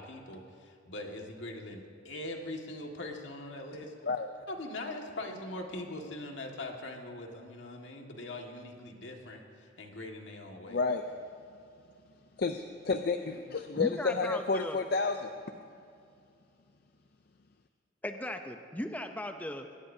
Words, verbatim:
people, but is he greater than every single person on that list? Right. Probably not. There's probably some more people sitting on that top triangle with him, you know what I mean? But they all uniquely different and great in their own way. Right. Because because then you there's one hundred forty-four thousand. Exactly. You're not about to